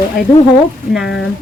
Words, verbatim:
So, I do hope na